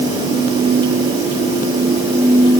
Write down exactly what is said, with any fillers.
(no speech)